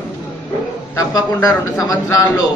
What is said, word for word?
తప్పకుండా రెండు సంవత్సరాల్లో